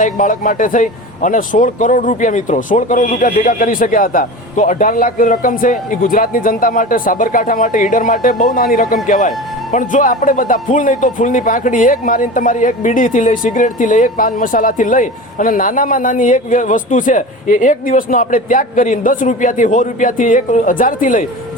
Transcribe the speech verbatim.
એક બાળક માટે થઈ અને સોળ કરોડ રૂપિયા મિત્રો સોળ કરોડ રૂપિયા ભેગા કરી શક્યા હતા. તો અઢાર લાખ રકમ છે એ ગુજરાતની જનતા માટે, સાબરકાંઠા માટે, ઈડર માટે બહુ નાની રકમ કહેવાય. પણ જો આપણે બધા ફૂલ નહીં તો ફૂલની પાંખડી એક મારીને તમારી એક બીડીથી લઈ, સિગરેટથી લઈ, એક પાન મસાલાથી લઈ અને નાનામાં નાની એક વસ્તુ છે એ એક દિવસનો આપણે ત્યાગ કરીને દસ રૂપિયાથી સો રૂપિયાથી એક હજારથી લઈ